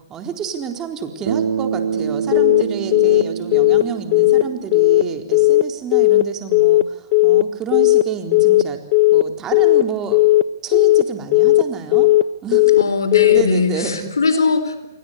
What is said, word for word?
어, 해주시면 참 좋긴 할 것 같아요. 사람들에게 요즘 영향력 있는 사람들이 에스엔에스나 이런 데서 뭐 어, 그런 식의 인증샷, 뭐 다른 뭐 챌린지들 많이 하잖아요. 어, 네, 네네네. 그래서